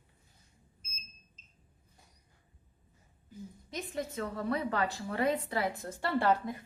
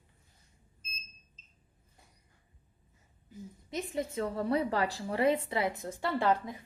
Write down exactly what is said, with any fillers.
Після цього ми бачимо реєстрацію стандартних